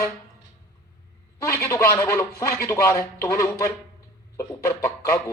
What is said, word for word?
फूल की दुकान है, बोलो फूल की दुकान है, तो बोलो ऊपर, ऊपर पक्का